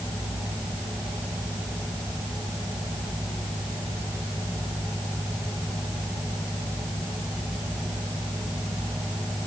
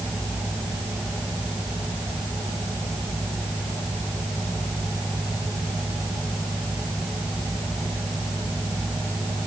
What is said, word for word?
(no speech)